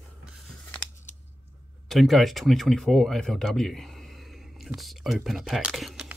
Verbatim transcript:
Team Coach twenty twenty-four A F L W. Let's open a pack.